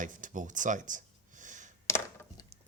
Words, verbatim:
to both sides.